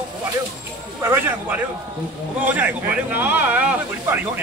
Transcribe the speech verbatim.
五百六，五百块钱五百六，五百块钱五百六，哪啊？那我一百里块呢。